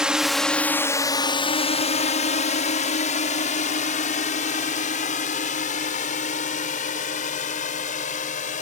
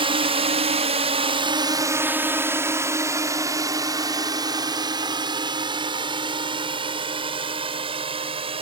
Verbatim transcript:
(no speech)